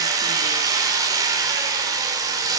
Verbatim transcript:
Indeed.